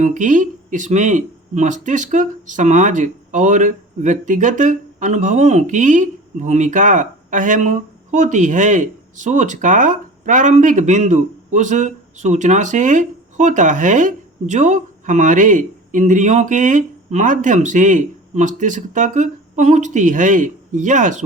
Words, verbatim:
क्योंकि इसमें मस्तिष्क, समाज और व्यक्तिगत अनुभवों की भूमिका अहम होती है। सोच का प्रारंभिक बिंदु उस सूचना से होता है जो हमारे इंद्रियों के माध्यम से मस्तिष्क तक पहुंचती है। यह